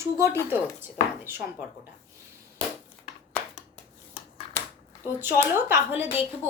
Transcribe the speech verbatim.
সুগঠিত হচ্ছে তোমাদের সম্পর্কটা। তো চলো তাহলে দেখবো